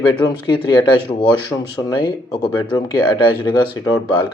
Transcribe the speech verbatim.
Bedrooms కి three attached washrooms ఉన్నాయి. ఒక బెడ్రూమ్ కి అటాచ్డ్ గా సిట్అవుట్ బాల్కనీ